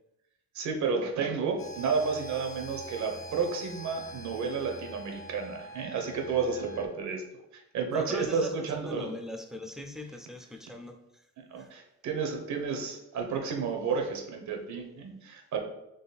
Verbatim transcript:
Sí, pero tengo nada más y nada menos que la próxima novela latinoamericana, ¿eh? Así que tú vas a ser parte de esto. El De hecho, próximo, ahorita ¿estás estás escuchando escuchando? novelas, pero sí, sí, te estoy escuchando. ¿No? Tienes, tienes al próximo Borges frente a ti, ¿eh?